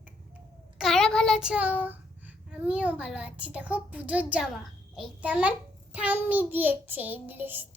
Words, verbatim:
কারা ভালো আছো? আমিও ভালো আছি। দেখো পুজোর জামা, এইটা আমার ঠাম্মি দিয়েছে।